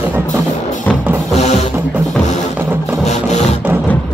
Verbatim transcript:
(no speech)